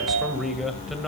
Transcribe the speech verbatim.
It's from Riga to